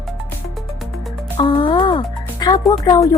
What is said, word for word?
อ๋อถ้าพวกเรา